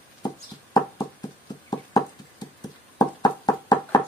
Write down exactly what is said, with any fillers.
(no speech)